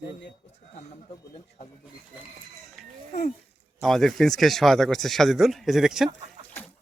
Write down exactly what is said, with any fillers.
আমাদের প্রিন্সকে সহায়তা করছে সাজিদুল, এই যে দেখছেন